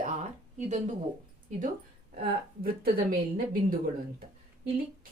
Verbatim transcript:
R, ಇದೊಂದು ಓ. ಇದು ವೃತ್ತದ ಮೇಲಿನ ಬಿಂದುಗಳು ಅಂತ. ಇಲ್ಲಿ